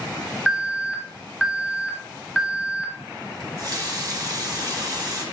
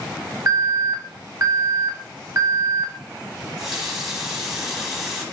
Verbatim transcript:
(no speech)